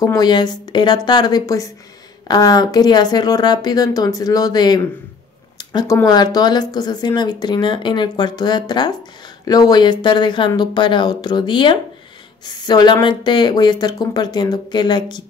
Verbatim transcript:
como ya es, era tarde, pues uh, quería hacerlo rápido, entonces lo de acomodar todas las cosas en la vitrina en el cuarto de atrás lo voy a estar dejando para otro día. Solamente voy a estar compartiendo que la,